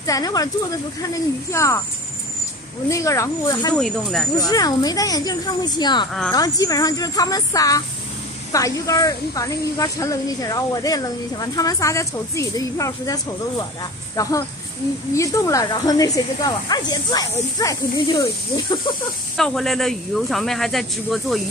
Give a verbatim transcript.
在那块坐的时候看那个鱼票，我那个然后我还一动一动的，不是我没戴眼镜看不清啊。然后基本上就是他们仨把鱼竿，你把那个鱼竿全扔进去，然后我这也扔进去，完他们仨在瞅自己的鱼票，是在瞅着我的，然后一一动了，然后那谁就告诉我二姐拽，我一拽肯定就有鱼。钓回来的鱼，我小妹还在直播做鱼。